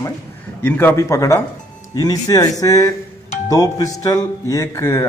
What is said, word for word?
इनका भी पकड़ा। इन्हीं से ऐसे दो पिस्टल, एक